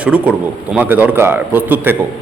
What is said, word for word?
শুরু করব, তোমাকে দরকার, প্রস্তুত থেকো।